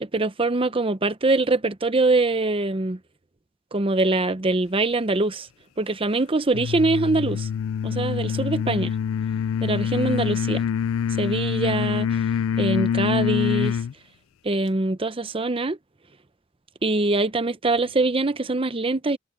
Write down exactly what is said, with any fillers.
eh, pero forma como parte del repertorio de, mm, como de la, del baile andaluz, porque el flamenco su origen es andaluz, o sea, del sur de España, de la región de Andalucía, Sevilla, en Cádiz, en toda esa zona, y ahí también estaban las sevillanas que son más lentas